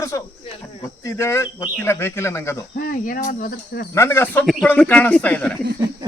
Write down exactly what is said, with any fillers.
ಗೊತ್ತಿದೆ ಗೊತ್ತಿಲ್ಲ ಬೇಕಿಲ್ಲ ನಂಗದು. ನನಗೆ ಸೊಪ್ಪುಗಳನ್ನು ಕಾಣಿಸ್ತಾ ಇದ್ದಾರೆ.